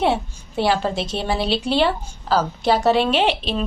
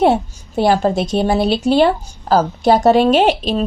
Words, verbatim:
ठीक है, तो यहाँ पर देखिए मैंने लिख लिया। अब क्या करेंगे, इन